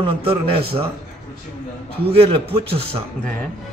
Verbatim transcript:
는 떨어내서 두 개를 붙였어. 네.